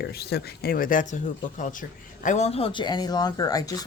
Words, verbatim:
So anyway, that's a hugelkultur. I won't hold you any longer. I just